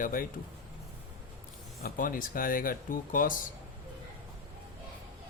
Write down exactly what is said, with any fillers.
by two upon इसका आ जाएगा to cos